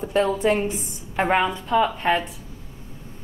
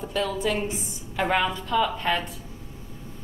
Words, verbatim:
The buildings around Parkhead